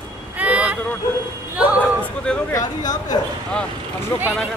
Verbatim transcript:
उसको दे दोगे? हाँ, हम लोग खाना खाना